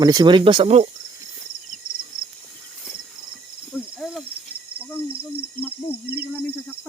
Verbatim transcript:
Mani si Barigbas bro. Uy, ay lang. Huwag kang makbo. Hindi ka namin sasaktan.